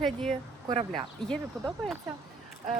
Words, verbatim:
вигляді корабля. Єві подобається.